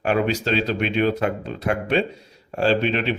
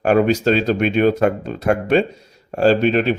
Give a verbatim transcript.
আরও বিস্তারিত ভিডিও থাকবে থাকবে ভিডিওটি